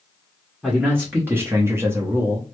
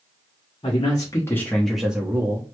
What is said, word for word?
I do not speak to strangers as a rule.